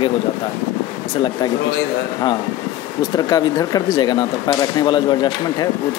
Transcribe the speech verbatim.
हो जाता है, ऐसा लगता है कि हाँ उस तरह का इधर कर दीजिएगा ना, तो पैर रखने वाला जो एडजस्टमेंट है वो